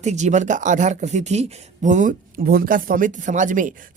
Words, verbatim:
आर्थिक जीवन का आधार कृषि थी। भूमि भूमि का स्वामित्व समाज में